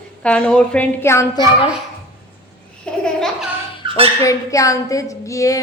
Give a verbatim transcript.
কারণ ওর ফ্রেন্ডকে আনতে আবার ওর ফ্রেন্ডকে আনতে গিয়ে